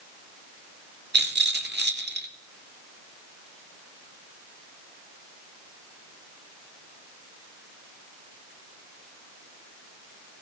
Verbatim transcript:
(no speech)